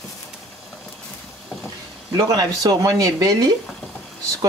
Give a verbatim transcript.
biloko na biso omoni ebeli.